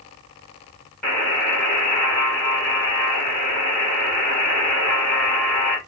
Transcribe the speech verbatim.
(no speech)